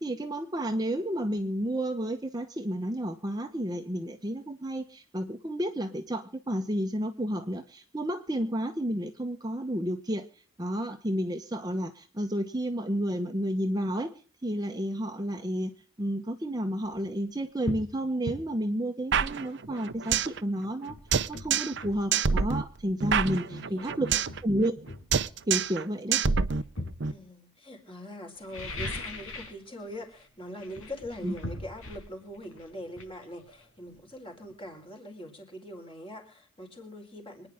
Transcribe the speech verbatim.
Thì cái món quà nếu như mà mình mua với cái giá trị mà nó nhỏ quá thì lại mình lại thấy nó không hay và cũng không biết là phải chọn cái quà gì cho nó phù hợp nữa. Mua mắc tiền quá thì mình lại không có đủ điều kiện. Đó, thì mình lại sợ là, ờ, rồi khi mọi người mọi người nhìn vào ấy, thì lại họ lại, ừm, có khi nào mà họ lại chê cười mình không nếu mà mình mua cái cái món quà, cái giá trị của nó nó nó không có được phù hợp. Đó, thành ra là mình mình áp lực tùm lum, kiểu, kiểu vậy đấy. Ừm, hóa ra là sau phía sau những cái cuộc đi chơi á, nó là những rất là Ừm. nhiều những cái áp lực nó vô hình nó đè lên bạn này, thì mình cũng rất là thông cảm và rất là hiểu cho cái điều này á. Nói chung đôi khi bạn